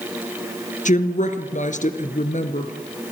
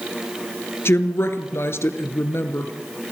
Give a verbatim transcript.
Jim recognized it and remembered.